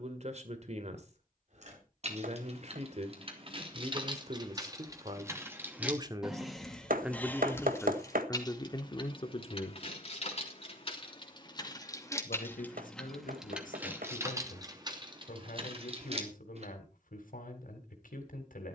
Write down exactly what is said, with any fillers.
won't judge between us. We lie untreated, leaving Mister Willis stupefied, motionless, and believing himself under the influence of a dream. But it is his very good looks that prevent him from having the appearance of a man of refined and acute intellect.